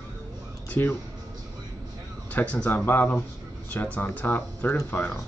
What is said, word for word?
two. Texans on bottom, Jets on top, third and final.